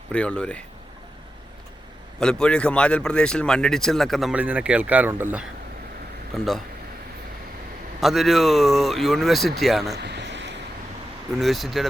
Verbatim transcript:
പ്രിയമുള്ളവരെ, പലപ്പോഴും ഹിമാചൽ പ്രദേശിൽ മണ്ണിടിച്ചിലിനൊക്കെ നമ്മളിങ്ങനെ കേൾക്കാറുണ്ടല്ലോ, കണ്ടോ? അതൊരു യൂണിവേഴ്സിറ്റിയാണ്. യൂണിവേഴ്സിറ്റിയുടെ